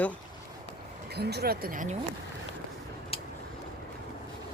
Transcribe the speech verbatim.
변주를 했더니 아니요.